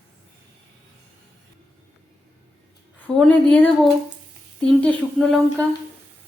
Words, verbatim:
ফোড়নে দিয়ে দেবো তিনটে শুকনো লঙ্কা,